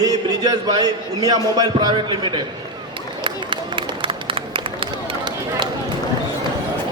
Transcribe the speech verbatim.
Brijeshbhai Umiya mobile private limited.